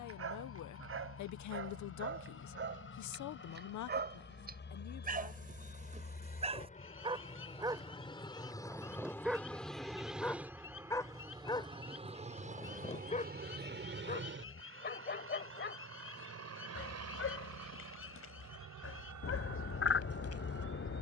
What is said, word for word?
and no work, they became little donkeys. He sold them on the marketplace. A new bride...